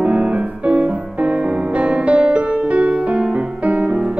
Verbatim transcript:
(no speech)